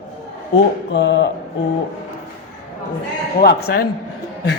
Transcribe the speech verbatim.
U ke U, U aksen